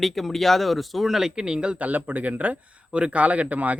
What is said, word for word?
பிடிக்க முடியாத ஒரு சூழ்நிலைக்கு நீங்கள் தள்ளப்படுகின்ற ஒரு காலகட்டமாக